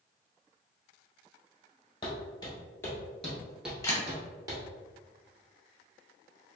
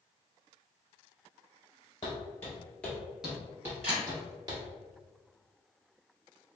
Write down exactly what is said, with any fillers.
(no speech)